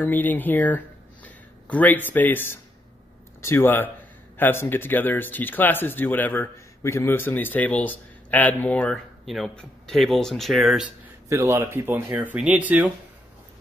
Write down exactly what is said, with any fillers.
meeting here. Great space to uh, have some get-togethers, teach classes, do whatever. We can move some of these tables, add more, you know, tables and chairs, fit a lot of people in here if we need to.